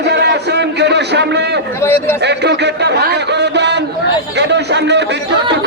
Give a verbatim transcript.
যারা আছেন গেটের সামনে একটু গেটটা ফাঁকা করে দেন, গেটের সামনে বিদ্যুৎ